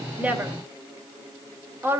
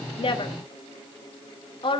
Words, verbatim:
Never.